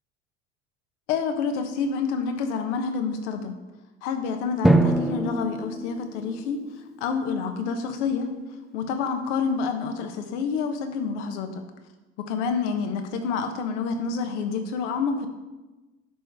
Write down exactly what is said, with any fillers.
اقرا كل تفسير وانت مركز على المنهج المستخدم، هل بيعتمد على التحليل اللغوي أو السياق التاريخي أو العقيدة الشخصية. وطبعا قارن بقى النقط الأساسية وسجل ملاحظاتك، وكمان يعني إنك تجمع أكتر من وجهة نظر هيديك صورة أعمق